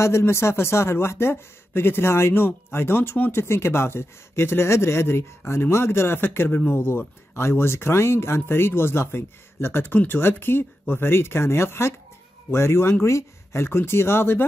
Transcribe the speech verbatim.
هذا المسافة صارها لوحده. فقلت لها I know I don't want to think about it. قلت لها أدري أدري أنا ما أقدر أفكر بالموضوع. I was crying and فريد was laughing. لقد كنت أبكي وفريد كان يضحك. Were you angry؟ هل كنتِ غاضبة؟